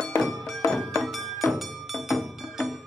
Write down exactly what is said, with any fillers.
(no speech)